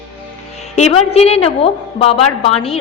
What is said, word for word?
এবার জেনে নেব বাবার বাণীর